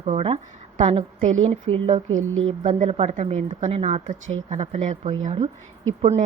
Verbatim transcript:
కూడా తను తెలియని ఫీల్డ్లోకి వెళ్ళి ఇబ్బందులు పడతాం ఎందుకని నాతో చేయి కలపలేకపోయాడు. ఇప్పుడు